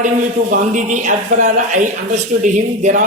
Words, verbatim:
Accordingly to Gandhiji, as far as I understood him, there are